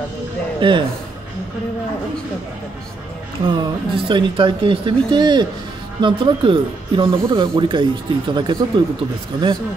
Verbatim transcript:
なので、ええ、これは大きかったですね。あ、実際に体験してみて、なんとなくいろんなことがご理解していただけたということですかね。